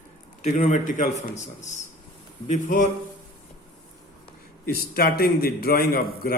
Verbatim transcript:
trigonometrical functions. Before starting the drawing of graph,